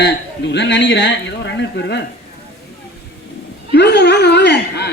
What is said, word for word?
நினைக்கிறேன் ஏதோ ரன்னர் போயிருவா. வாங்க வாங்க வாங்க.